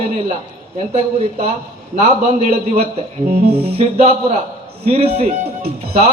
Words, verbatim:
ಏನಿಲ್ಲ ಎಂತ ಗೊತ್ತಾ, ನಾ ಬಂದ್ ಹೇಳದ್ ಇವತ್ತೆ ಸಿದ್ದಾಪುರ ಸಿರಿಸಿ